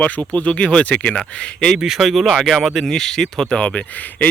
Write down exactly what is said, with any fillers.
চাষবাস উপযোগী হয়েছে কিনা এই বিষয়গুলো আগে আমাদের নিশ্চিত হতে হবে। এই